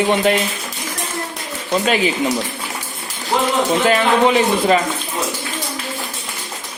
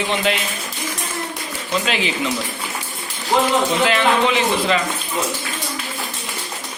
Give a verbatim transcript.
कोणता आहे कोणता आहे की एक नंबर कोणता आहे आम्ही बोल एक दुसरा